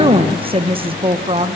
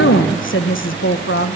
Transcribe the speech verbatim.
"Boom," said Missus Bullfrog.